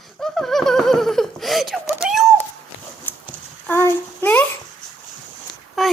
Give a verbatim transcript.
Çok mutluyum. Ay ne?